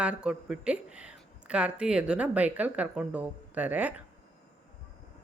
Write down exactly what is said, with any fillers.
Car ಕೊಟ್ಬಿಟ್ಟು ಕಾರ್ತಿ ಯದುನ ಬೈಕಲ್ಲಿ ಕರ್ಕೊಂಡು ಹೋಗ್ತಾರೆ.